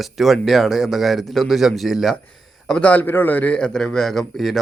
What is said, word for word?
Best വണ്ടിയാണ് എന്ന കാര്യത്തിലൊന്നും സംശയമില്ല. അപ്പോൾ താല്പര്യമുള്ളവർ എത്രയും വേഗം ഈ